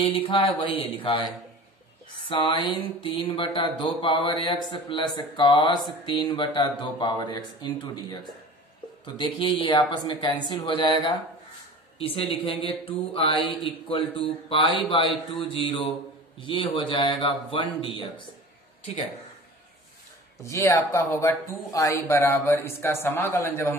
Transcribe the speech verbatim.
ये लिखा है वही ये लिखा है, साइन तीन बटा दो पावर एक्स प्लस कॉस तीन बटा दो power x into D x. तो देखिए ये आपस में कैंसिल हो जाएगा। इसे लिखेंगे to I equal to pi by two zero, ये हो जाएगा वन डी एक्स। ठीक है, ये आपका होगा टू आई बराबर, इसका समाकलन जब हम